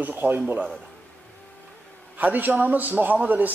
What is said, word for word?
o'zi qoyim bo'lar edi. Hadija onamiz Muhammad